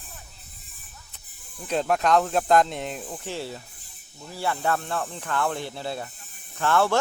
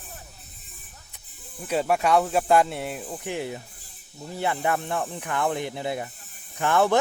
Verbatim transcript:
มันเกิดมาขาวคือกัปตันนี่โอเคอยู่บุมียันดำเนาะมันขาวเลยเห็นอะไรกันขาวเบิด